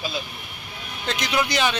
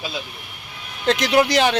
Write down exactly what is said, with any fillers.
ਕੱਲਾ ਸੀ। ਇਹ ਕਿਧਰੋਂ ਦੀ ਆ ਰਹੇ